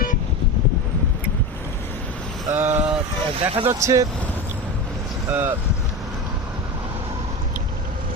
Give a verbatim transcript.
দেখা যাচ্ছে